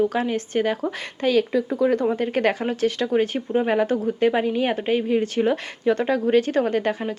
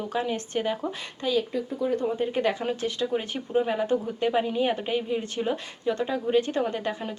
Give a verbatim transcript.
দোকান এসছে দেখো, তাই একটু একটু করে তোমাদেরকে দেখানোর চেষ্টা করেছি। পুরো মেলা তো ঘুরতে পারিনি, এতটাই ভিড় ছিল। যতটা ঘুরেছি তোমাদের দেখানোর